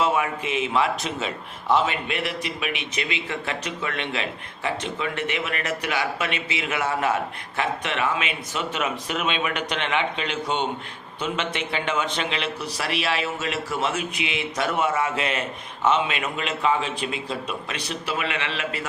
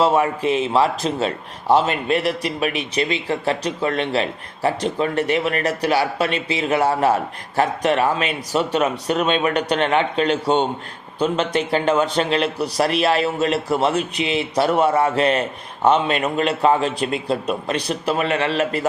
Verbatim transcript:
வாழ்க்கையை மாற்றுங்கள். ஆமென். வேதத்தின்படி ஜெபிக்க கற்றுக்கொள்ளுங்கள். கற்றுக்கொண்டு தேவனிடத்தில் அர்ப்பணிப்பீர்களானால் கர்த்தர் ஆமென் சோத்திரம் சிறுமைப்படுத்தின நாட்களுக்கும் துன்பத்தை கண்ட வருஷங்களுக்கு சரியாய் உங்களுக்கு மகிழ்ச்சியை தருவாராக. ஆமென். உங்களுக்காக ஜெபிக்கட்டும். பரிசுத்தமுள்ள நல்ல பிதா